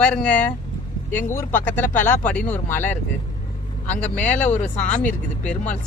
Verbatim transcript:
பாருங்க, எங்க ஊர் பக்கத்துல பெலாப்பாடின்னு ஒரு மலை இருக்கு. அங்க மேல ஒரு சாமி இருக்குது, பெருமாள்